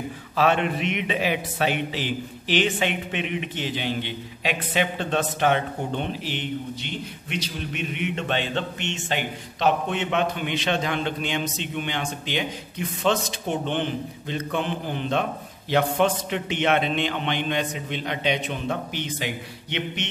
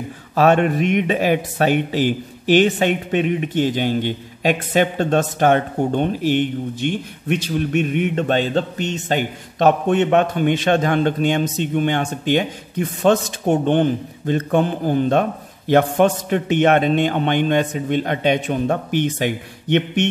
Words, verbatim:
Are read eight site A, A site पे read किए जाएंगे, accept the start codon A you ji which will be read by the P site. तो आपको ये बात हमेशा ध्यान रखनी है, एमसीक्यू में आ सकती है कि first codon will come on the या first tRNA amino acid will attach on the P site. ये पी